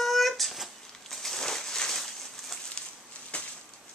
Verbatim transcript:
What?